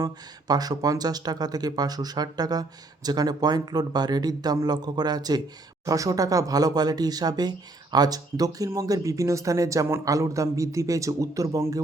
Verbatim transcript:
পাঁচশো পঞ্চাশ টাকা থেকে পাঁচশো ষাট টাকা, যেখানে পয়েন্ট লোড বা রেডির দাম লক্ষ্য করা আছে ছশো টাকা। ভালো কোয়ালিটি হিসাবে আজ দক্ষিণবঙ্গের বিভিন্ন স্থানে যেমন আলুর দাম বৃদ্ধি পেয়েছে, উত্তরবঙ্গেও